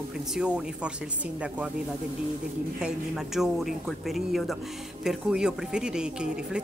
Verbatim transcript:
comprensioni, forse il sindaco aveva degli, degli impegni maggiori in quel periodo, per cui io preferirei che i riflettori